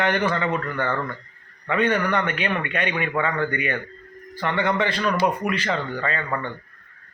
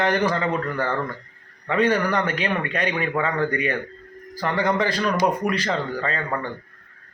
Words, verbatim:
ராஜருக்கும் சண்டை போட்டுருந்தார் அருண். ரவீந்திரன் வந்து அந்த கேம் அப்படி கேரி பண்ணிட்டு போகிறாங்கிறது தெரியாது. ஸோ அந்த கம்பேரிஷனும் ரொம்ப ஃபூலிஷாக இருந்தது ரயான் பண்ணது.